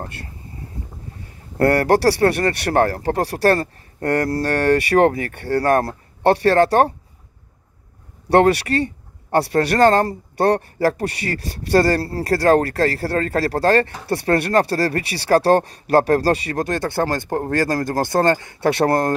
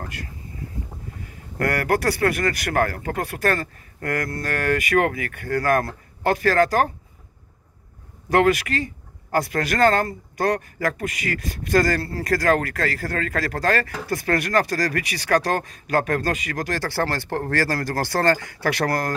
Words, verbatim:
bo te sprężyny trzymają. Po prostu ten siłownik nam otwiera to do łyżki, a sprężyna nam to, jak puści wtedy hydraulika i hydraulika nie podaje, to sprężyna wtedy wyciska to dla pewności, bo tutaj tak samo jest w jedną i w drugą stronę, tak samo